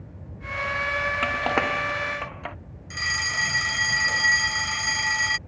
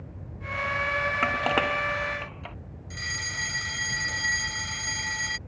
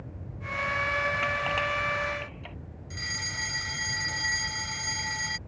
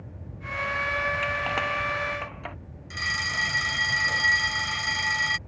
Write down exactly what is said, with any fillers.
(no speech)